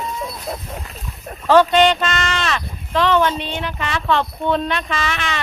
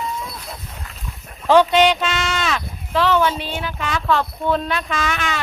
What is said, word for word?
โอเคค่ะก็วันนี้นะคะขอบคุณนะคะ